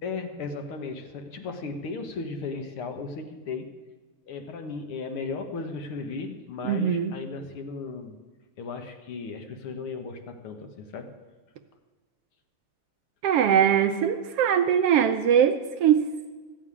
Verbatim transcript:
É, exatamente. Sabe? Tipo assim, tem o seu diferencial, eu sei que tem. É, para mim, é a melhor coisa que eu escrevi, mas Uhum. ainda assim não, eu acho que as pessoas não iam gostar tanto assim, sabe? É, você não sabe, né? Às vezes quem